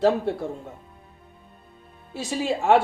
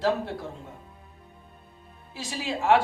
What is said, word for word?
दम पे करूंगा। इसलिए आज